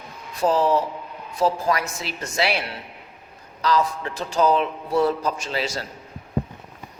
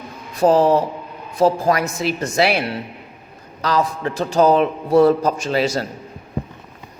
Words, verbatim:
for four point three percent of the total world population.